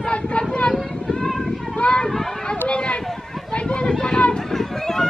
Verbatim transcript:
Go, go, go! Go!